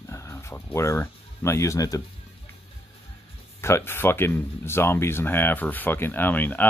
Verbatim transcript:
uh, fuck, whatever. I'm not using it to cut fucking zombies in half or fucking, I mean, I